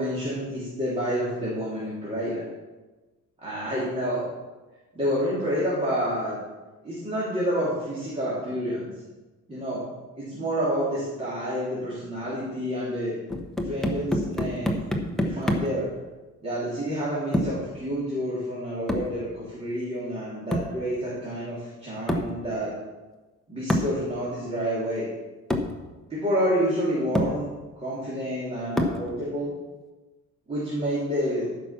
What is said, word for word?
mention is the vibe of the woman in Pereira. I know the woman in Pereira, but it's not just about physical appearance. You know, it's more about the style, the personality, and the fearlessness you find there. Yeah, the city have a mix of culture from all over the coffee region, and that creates a kind of charm that visitors notice right away. People are usually warm, confident, and approachable, which make the